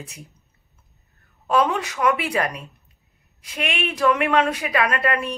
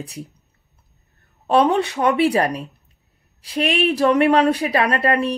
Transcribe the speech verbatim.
করেছি। অমল সবই জানে, সেই জমি মানুষে টানাটানি,